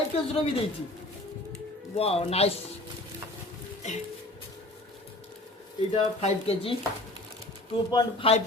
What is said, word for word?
केजीरो भी देइछि wow nice इटा five KG two point five